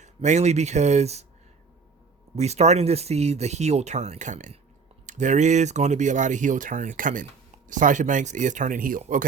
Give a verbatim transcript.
mainly because we're starting to see the heel turn coming. There is going to be a lot of heel turn coming. Sasha Banks is turning heel. Okay.